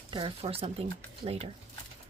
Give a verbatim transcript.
there for something later.